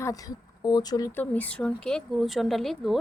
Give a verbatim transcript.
সাধু ও চলিত মিশ্রণকে গুরুচণ্ডালী দোষ